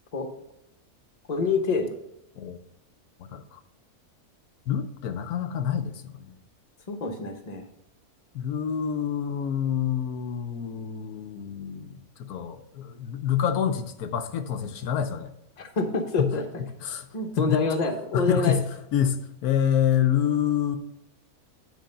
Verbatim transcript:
ポ、ポニーテール。お、わかるか。ルってなかなかないですよね。そうかもしれないですね。ルちょっと、ルカ・ドンチッチってバスケットの選手知らないですよね。そうですね。存じ上げません。申し訳ないです。いいです。えー、ル